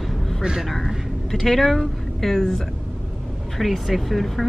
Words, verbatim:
for dinner. Potato is pretty safe food for me.